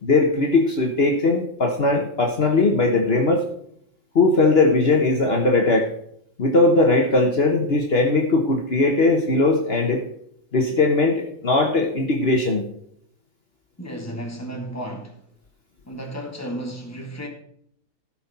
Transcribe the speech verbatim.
Their critics were taken personal, personally by the dreamers who felt their vision is under attack. Without the right culture, this dynamic could create a silos and resentment, not integration. Yes, an excellent point. And the culture must refrain